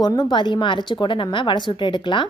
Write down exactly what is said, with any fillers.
ஒன்றும் பாதியமாக அரைச்சி கூட நம்ம வடை சுட்டு எடுக்கலாம்.